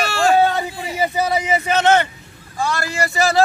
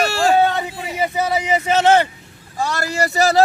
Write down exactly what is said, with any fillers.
यार ये सेल ये सेल और ये सेल